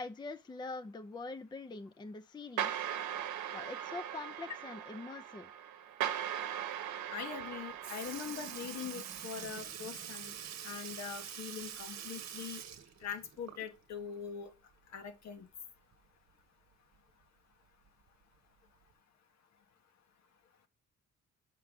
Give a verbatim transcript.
I just love the world building in the series. Uh, it's so complex and immersive. I agree. I remember reading it for the first time and uh, feeling completely transported to Arrakis.